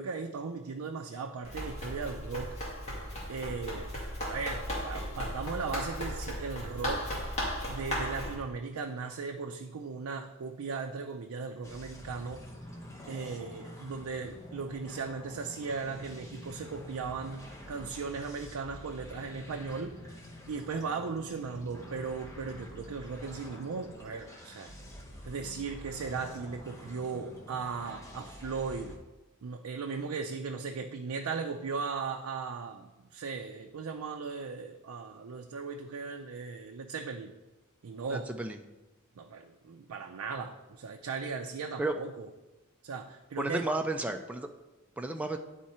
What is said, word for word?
Creo que ahí estamos omitiendo demasiada parte de la historia del rock. Eh, a ver, partamos de la base que el rock de, de Latinoamérica nace de por sí como una copia, entre comillas, del rock americano, eh, donde lo que inicialmente se hacía era que en México se copiaban canciones americanas con letras en español y después va evolucionando, pero, pero yo creo que el rock en sí mismo, a ver, o sea, es decir que Cerati le copió a, a Floyd, no, es lo mismo que decir que no sé, que Spinetta le copió a, a no sé, ¿cómo se llama lo de, a, lo de Stairway to Heaven? Eh, Led Zeppelin. Y no, Led Zeppelin. No, para, para nada. O sea, Charly García tampoco. Pero, o sea, ponete más a pensar, ponete, ponete más a pensar.